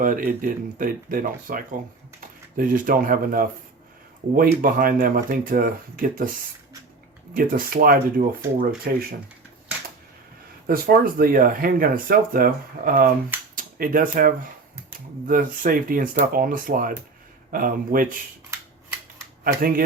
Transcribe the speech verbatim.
but it didn't. They they don't cycle. They just don't have enough weight behind them, I think, to get the get the slide to do a full rotation. As far as the uh, handgun itself, though, um, it does have the safety and stuff on the slide, um, which I think